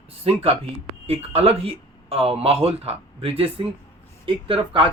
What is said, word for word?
सिंह का भी एक अलग ही माहौल था। ब्रिजेश सिंह एक तरफ काज